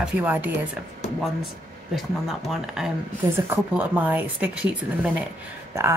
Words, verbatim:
a few ideas of ones written on that one. Um, there's a couple of my sticker sheets at the minute that